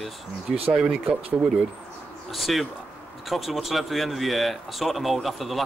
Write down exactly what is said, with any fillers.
Do you save any cocks for Woodward? I save the cocks and what's left at the end of the year. I sort them out after the last